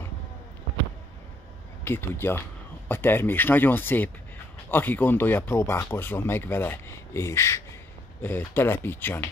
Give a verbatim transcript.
Ki tudja, a termés nagyon szép, aki gondolja, próbálkozzon meg vele, és telepítsen